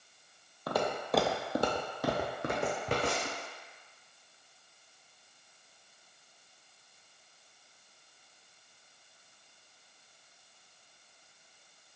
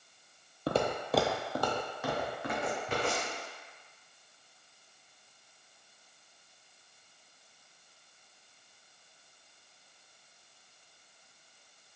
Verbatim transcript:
(no speech)